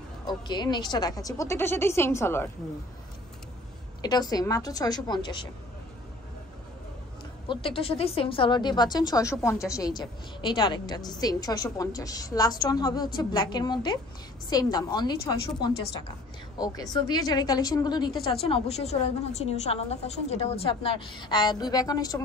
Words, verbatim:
ওকে নেক্সটটা দেখাচ্ছি, প্রত্যেকটার সাথেই সেম সালোয়ার, এটাও সেম মাত্র ছয়শো পঞ্চাশে। প্রত্যেকটার সাথে সেম সালোয়ার দিয়ে পাচ্ছেন ছয়শো পঞ্চাশ। এই যে এইটা আরেকটা আছে সেম ছয়শো পঞ্চাশ। লাস্ট ওয়ান হবে হচ্ছে ব্ল্যাক এর মধ্যে, সেম দাম অনলি ছয়শো পঞ্চাশ টাকা। ওকে সো ভিয়ার যারা কালেকশনগুলো নিতে চাচ্ছেন অবশ্যই চলে আসবেন হচ্ছে নিউ সানন্দা ফ্যাশন, যেটা হচ্ছে আপনার দুই ব্যাকান